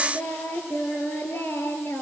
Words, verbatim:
Bye.